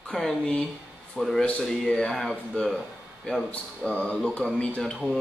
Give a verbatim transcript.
Currently, for the rest of the year, I have the we have uh, local meat at home.